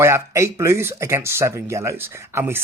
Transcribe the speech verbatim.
I have eight blues against seven yellows, and we